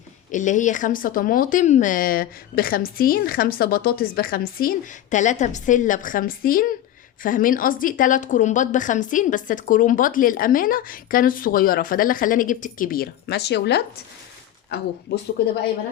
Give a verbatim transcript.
اللي هي خمسة طماطم بخمسين، خمسة بطاطس بخمسين، تلاتة بسلة بخمسين، فاهمين قصدي؟ تلات كرنبات بخمسين، بس الكرنبات للأمانة كانت صغيرة، فده اللي خلاني جبت الكبيرة. ماشي يا ولاد؟ اهو بصوا كده بقى يا بنات